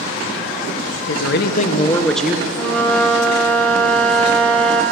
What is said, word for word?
Is there anything more which you...